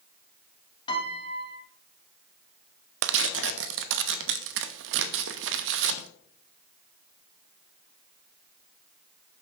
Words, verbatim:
(no speech)